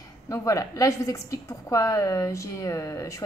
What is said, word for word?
Donc voilà, là je vous explique pourquoi euh, j'ai euh, choisi